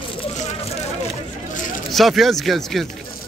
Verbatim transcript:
صافي ازكى ازكى